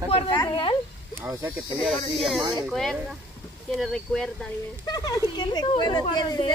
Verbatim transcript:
¿Te acuerdas de él? Ah, o sea que te voy a decir llamando. Recuerda. ¿Quién recuerda? ¿Quién recuerda?